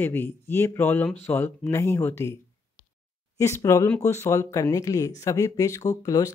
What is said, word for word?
भी ये problem solve नहीं होती। इस प्रॉब्लम को सॉल्व करने के लिए सभी पेज को क्लोज